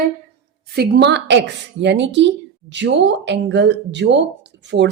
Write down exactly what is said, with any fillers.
sigma x, यानी कि जो एंगल जो फोर्स